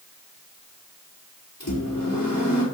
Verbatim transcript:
(no speech)